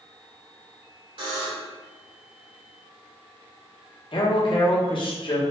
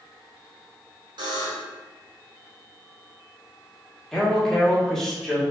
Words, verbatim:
Carol Carol Christian